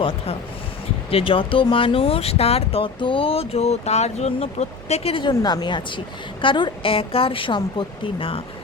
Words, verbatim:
কথা যে যত মানুষ তার তত তার জন্য প্রত্যেকের জন্য আমি আছি, কারোর একার সম্পত্তি না।